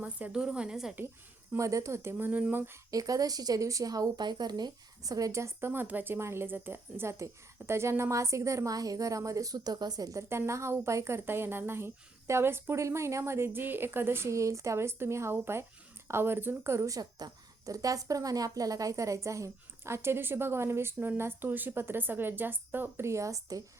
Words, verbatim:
समस्या दूर होण्यासाठी मदत होते. म्हणून मग एकादशीच्या दिवशी हा उपाय करणे सगळ्यात जास्त महत्त्वाचे मानले जाते जाते आता ज्यांना मासिक धर्म आहे, घरामध्ये सुतक असेल तर त्यांना हा उपाय करता येणार नाही. त्यावेळेस पुढील महिन्यामध्ये जी एकादशी येईल त्यावेळेस तुम्ही हा उपाय आवर्जून करू शकता. तर त्याचप्रमाणे आपल्याला काय करायचं आहे, आजच्या दिवशी भगवान विष्णूंना तुळशीपत्र सगळ्यात जास्त प्रिय असते.